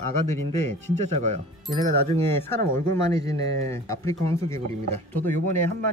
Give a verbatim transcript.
아가들인데 진짜 작아요. 얘네가 나중에 사람 얼굴만 해지는 아프리카 황소개구리입니다. 저도 요번에 한 마리